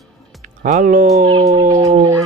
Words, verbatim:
Halo.